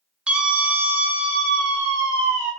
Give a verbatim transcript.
(no speech)